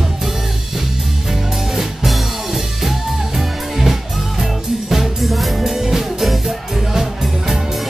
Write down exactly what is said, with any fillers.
(no speech)